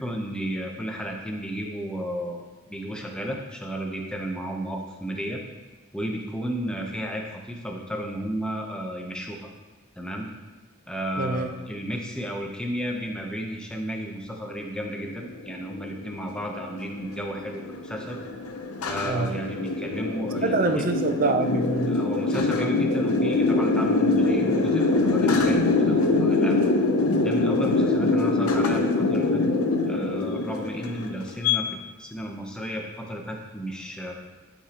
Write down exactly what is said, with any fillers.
إن كل حلقتين بيجيبوا بيجيبوا شغالة، الشغالة دي بتعمل معاهم مواقف كوميدية وبتكون فيها عيب خطير، فبيضطروا إن هم آه، يمشوها. تمام. تمام. آه، الميكس أو الكيمياء بما بين هشام ماجد ومصطفى غريب جامدة جدا، يعني هما الاتنين مع بعض عاملين جو حلو في المسلسل. آه، اه يعني بيتكلموا سمعت عن يعني المسلسل ده على فكرة. هو مسلسل جامد جدا، وفيه طبعا اتعمل منه جزئين، الجزء الأول الثاني والجزء الأول. ده من أول المسلسلات اللي أنا اتفرجت عليها في الفترة اللي فاتت. آه، رغم إن السينما في السينما المصرية في الفترة اللي فاتت مش